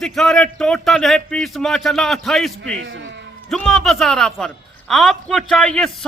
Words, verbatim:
दिखा टोटल है पीस माशाल्लाह अट्ठाईस पीस जुम्मा बाजार ऑफर आपको चाहिए